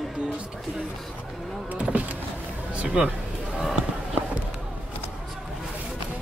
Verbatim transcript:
Dos, tres. Eu não gosto de... Segura.